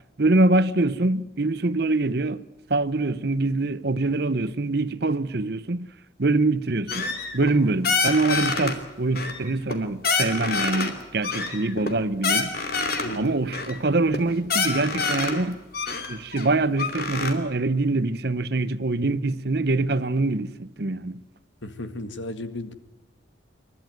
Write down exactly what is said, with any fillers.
Bölüme başlıyorsun. İlvi surpları geliyor. Saldırıyorsun. Gizli objeler alıyorsun. Bir iki puzzle çözüyorsun. Bölümü bitiriyorsun. Bölüm bölüm. Ben normalde bir tarz oyun sistemini sevmem. Sevmem yani. Gerçekçiliği bozar gibi değil. Ama o, o kadar hoşuma gitti ki gerçekten yani şey, bayağı da hissetmedim ama eve gideyim de bilgisayarın başına geçip oynayayım hissini geri kazandığım gibi hissettim yani. Sadece bir